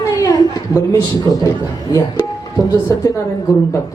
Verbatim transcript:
बरं मी शिकवतो. या तुमचं सत्यनारायण करून टाकतो.